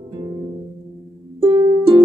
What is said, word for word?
(no speech)